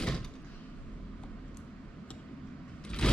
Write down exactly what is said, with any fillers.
(no speech)